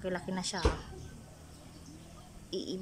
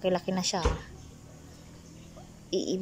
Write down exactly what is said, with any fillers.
Laki-laki na siya. Iib